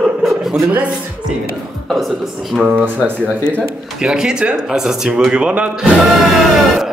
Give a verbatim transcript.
Und den Rest sehen wir dann noch. Aber es wird lustig. Was heißt die Rakete? Die Rakete? Heißt, dass Team Will gewonnen hat?